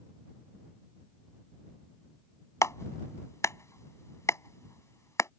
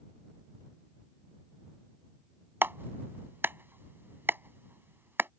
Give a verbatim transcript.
(no speech)